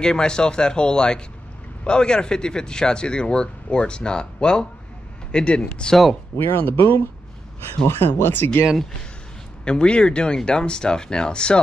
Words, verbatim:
I gave myself that whole like, well, we got a fifty fifty shot, it's either gonna work or it's not. Well, it didn't. So we are on the boom once again, and we are doing dumb stuff now. So